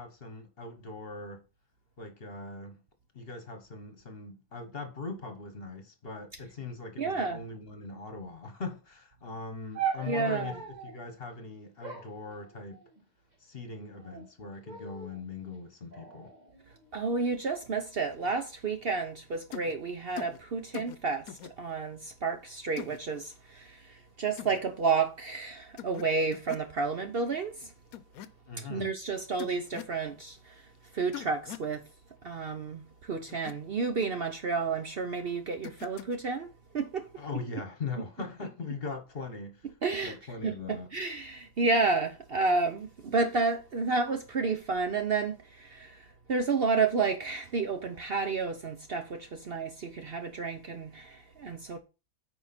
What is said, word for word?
have some outdoor, like, uh, you guys have some, some, uh, that brew pub was nice, but it seems like it yeah. was the only one in Ottawa. um, I'm yeah. wondering if, if you guys have any outdoor type seating events where I could go and mingle with some people. Oh, you just missed it. Last weekend was great. We had a Poutine Fest on Spark Street, which is just like a block away from the Parliament buildings. Mm-hmm. And there's just all these different food trucks with um, poutine. You being in Montreal, I'm sure maybe you get your fill of poutine. Oh, yeah. No, we've got plenty. We've got plenty of that. Yeah. Um, but that that was pretty fun. And then there's a lot of like the open patios and stuff, which was nice. You could have a drink and, and so